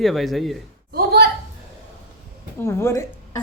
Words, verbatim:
એ ભાઈ જઈએ ઉભો ઉભો રે